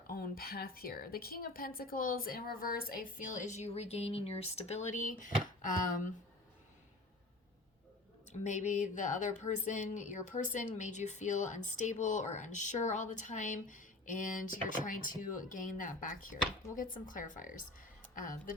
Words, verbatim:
own path here. The King of Pentacles in reverse, I feel, is you regaining your stability. Um, maybe the other person, your person, made you feel unstable or unsure all the time, and you're trying to gain that back here. We'll get some clarifiers. Uh, the